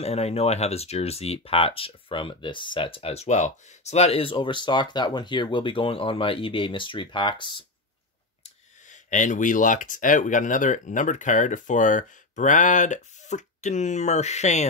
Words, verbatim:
And I know I have his jersey patch from this set as well. So that is Overstock. That one here will be going on my E B A mystery packs. And we lucked out. We got another numbered card for Brad freaking Marchand.